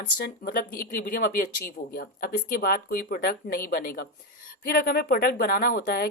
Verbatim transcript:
Constant मतलब equilibrium अभी achieve हो गया, अब इसके बाद कोई प्रोडक्ट नहीं बनेगा। फिर अगर हमें प्रोडक्ट बनाना होता है